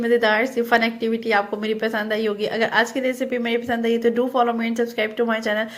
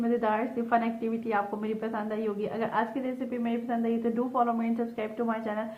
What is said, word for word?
मज़ेदार सी fun activity आपको मेरी पसंद आई होगी। अगर आज की रेसिपी मेरी पसंद आई तो do follow me and subscribe to my channel.